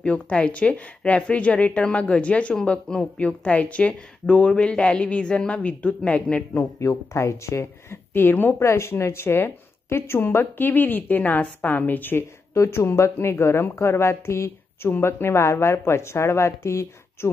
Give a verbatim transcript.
ઉપયોગ થાય છે, રેફ્રિજરેટરમાં ગજિયા ચુંબકનો ઉપયોગ થાય છે, ડોરબેલ ટેલિવિઝનમાં વિદ્યુત મેગ્નેટનો ઉપયોગ થાય છે. તેરમો પ્રશ્ન છે કે ચુંબક કેવી રીતે નાશ પામે છે? તો ચુંબકને ગરમ કરવાથી, ચુંબકને વારવાર પછાડવાથી,